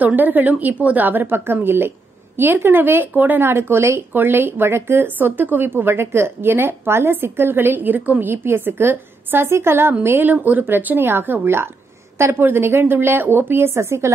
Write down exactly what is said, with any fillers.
தொண்டர்களும் இப்போது அவர் பக்கம் இல்லை. ஏற்கனவே கோடநாடு கொலை, கொள்ளை வழக்கு, சொத்து குவிப்பு வழக்கு என பல சிக்கல்களில் இருக்கும் இபிஎஸ்க்கு சசிகலா மேலும் ஒரு பிரச்சனையாக உள்ளார். தற்போது நிகழ்ந்துள்ள ஓபிஎஸ் சசிகலா